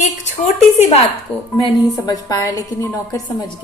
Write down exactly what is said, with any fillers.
एक छोटी सी बात को मैं नहीं समझ पाया, लेकिन ये नौकर समझ गया।